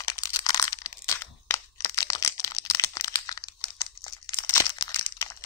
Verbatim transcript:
(no speech)